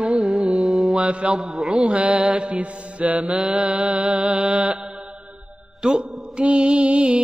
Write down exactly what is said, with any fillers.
وفرعها في السماء تؤتي